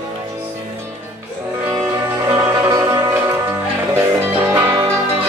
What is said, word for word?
(no speech)